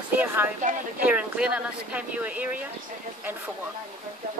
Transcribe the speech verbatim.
Their home here in Glen Innes, Panmure area, and for what?